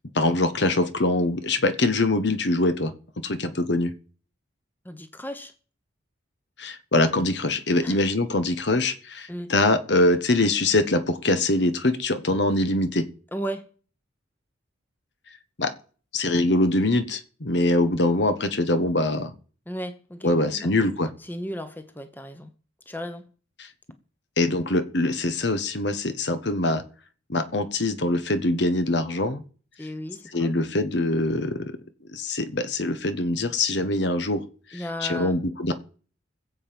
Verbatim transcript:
Par exemple, genre Clash of Clans ou je sais pas, quel jeu mobile tu jouais toi? Un truc un peu connu? Candy Crush? Voilà, Candy Crush. Et bah, imaginons Candy Crush, Mmh. tu as, heu, tu sais les sucettes là pour casser les trucs, tu en tu en as en illimité. Ouais. Bah, c'est rigolo deux minutes, mais au bout d'un moment après tu vas dire: «Bon bah, Ouais, OK. ouais, bah, c'est Bah, nul quoi». c'est nul en fait, ouais, tu as raison. Tu as raison. Et donc le le c'est ça aussi moi, c'est c'est un peu ma ma hantise dans le fait de gagner de l'argent, C'est oui, c'est c'est quoi? le fait de c'est bah, c'est le fait de me dire si jamais il y a un jour, Il y j'ai vraiment a beaucoup d'ar